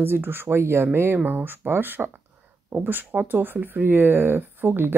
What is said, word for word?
نزيدو شوية ماء ماهوش برشا، وباش نحطوه في الفري فوق القاع